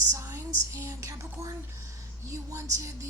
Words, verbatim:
signs, and Capricorn, you wanted the